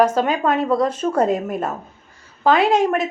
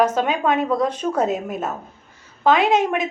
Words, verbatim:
સમય પાણી વગર શું કરે મેલાવ? પાણી નહીં મળે